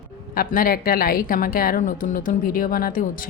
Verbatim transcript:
আপনার একটা লাইক আমাকে আরও নতুন নতুন ভিডিও বানাতে উৎসাহ